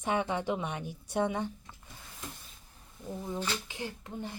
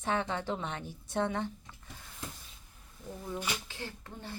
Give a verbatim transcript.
사과도 만 이천 원. 오, 요렇게 예쁘네.